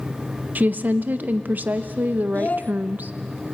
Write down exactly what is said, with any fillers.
She assented in precisely the right terms.